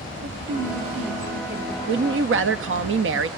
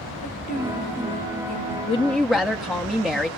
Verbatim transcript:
Wouldn't you rather call me Mary?